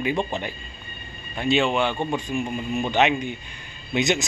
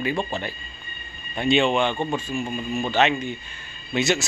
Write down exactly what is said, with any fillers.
bị bốc vào đấy. Nhiều có một, một một anh thì mình dựng